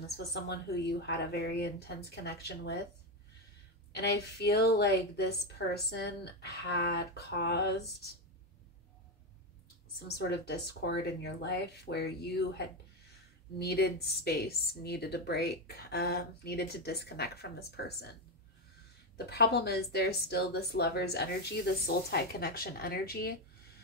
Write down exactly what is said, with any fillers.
This was someone who you had a very intense connection with. And I feel like this person had caused some sort of discord in your life where you had needed space, needed a break, um, needed to disconnect from this person. The problem is there's still this lover's energy, this soul tie connection energy.